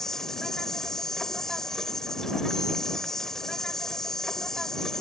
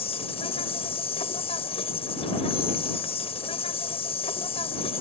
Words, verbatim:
(no speech)